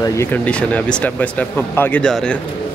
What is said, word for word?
ये कंडीशन है। अभी स्टेप बाय स्टेप हम आगे जा रहे हैं।